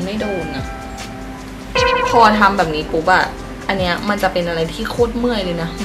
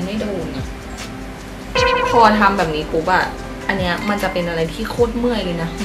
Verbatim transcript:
ไม่โดนอะพอทำแบบนี้ปุ๊บอะอันเนี้ยมันจะเป็นอะไรที่โคตรเมื่อยเลยนะ